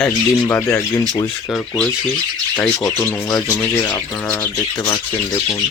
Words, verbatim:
একদিন বাদে একদিন পরিষ্কার করেছি, তাই কত নোংরা জমে যায় আপনারা দেখতে পাচ্ছেন। দেখুন